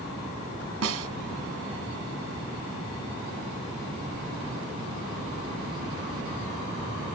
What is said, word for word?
(no speech)